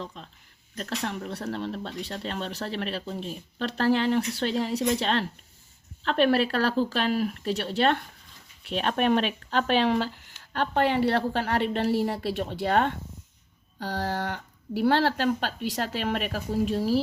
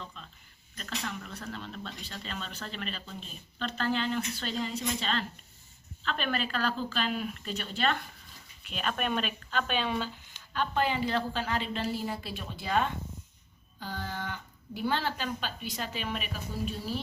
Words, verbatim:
lokal. Mereka sangat berkesan teman tempat wisata yang baru saja mereka kunjungi. Pertanyaan yang sesuai dengan isi bacaan. Apa yang mereka lakukan ke Jogja? Oke, apa yang mereka apa yang apa yang dilakukan Arif dan Lina ke Jogja? Uh, di mana tempat wisata yang mereka kunjungi?